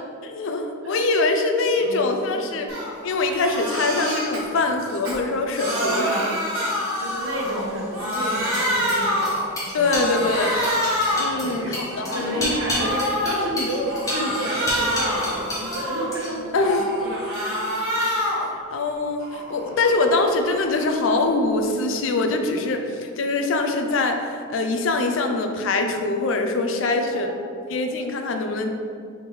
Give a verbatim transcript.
我以为是那一种，像是因为我一开始猜像是那种饭盒或者说水盒那种的。对对对，嗯，好的。哦，我但是我当时真的就是毫无思绪，我就只是就是像是在呃一项一项的排除或者说筛选。憋劲，看看能不能